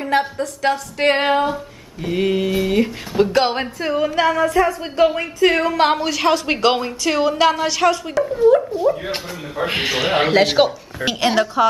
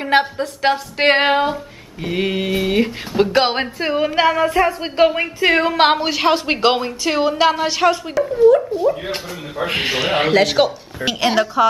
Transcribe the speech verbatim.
up the stuff still. Yeah. We're going to Nana's house. We're going to Mamu's house. We're going to Nana's house. We. Let's go. In the car.